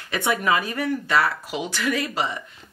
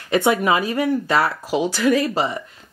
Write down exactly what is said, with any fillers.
It's like not even that cold today, but